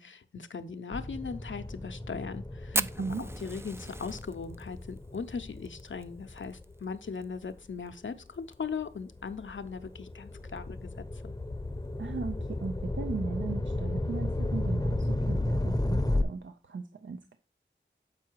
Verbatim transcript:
In Skandinavien sind teils übersteuern. Aber auch Mhm. die Regeln zur Ausgewogenheit sind unterschiedlich streng. Das heißt, manche Länder setzen mehr auf Selbstkontrolle und andere haben da wirklich ganz klare Gesetze. Ah, okay. Und wird dann in Ländern mit Steuerfinanzierung genauso viel Werbung gemacht und auch Transparenz